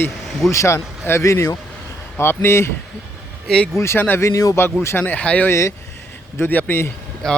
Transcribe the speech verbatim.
Gulshan avenue. আপনি এই Gulshan avenue বা গুলশান হাইওয়ে যদি আপনি